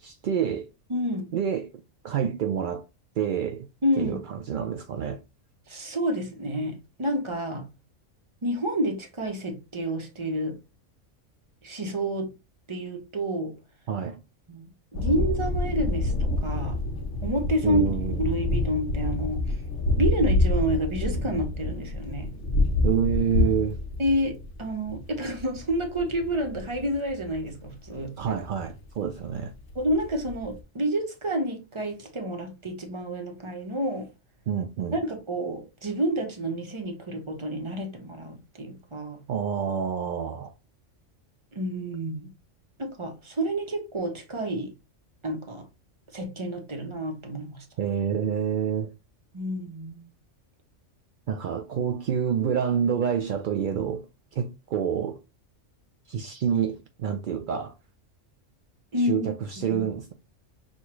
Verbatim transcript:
して、うん、で書いてもらってっていう感じなんですかね。そうですね。なんか日本で近い設計をしている思想っていうと、はい、銀座のエルメスとか表参道のルイ・ヴィトンってあのビルの一番上が美術館になってるんですよね。へー。で、あのやっぱそのそんな高級ブランド入りづらいじゃないですか普通。はいはい、そうですよね。でもなんかその美術館に一回来てもらって一番上の階の、うんうん、なんかこう自分たちの店に来ることに慣れてもらうっていうか、ああ、うん、なんかそれに結構近いなんか設計になってるなと思いました。へえ。うん、なんか高級ブランド会社といえど結構必死になんていうかう集ん、客してるんですね。